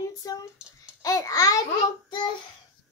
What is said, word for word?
pencil, and I broke the